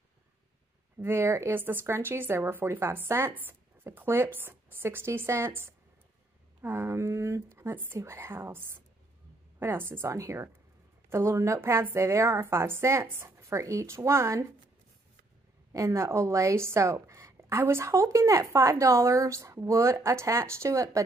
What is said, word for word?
There is the scrunchies. They were forty-five cents. The clips, sixty cents. Um, let's see what else. What else is on here? The little notepads, they, they are five cents for each one. And the Olay soap. I was hoping that five dollars would attach to it, but